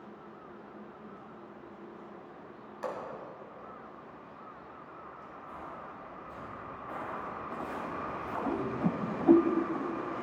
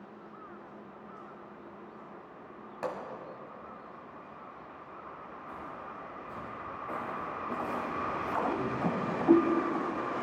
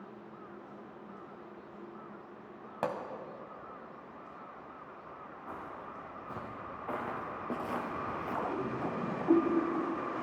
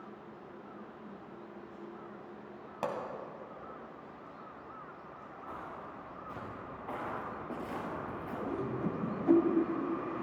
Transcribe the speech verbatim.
(no speech)